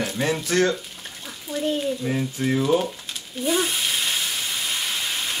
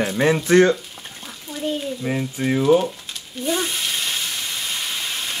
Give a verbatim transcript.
めんつゆ。めんつゆを入れます。